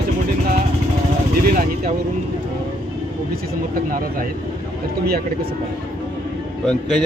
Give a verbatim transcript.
बोटींना दिली नाही त्यावरून ओबीसी समर्थक नाराज आहेत, तर तुम्ही याकडे कसं पाहता? पंकजा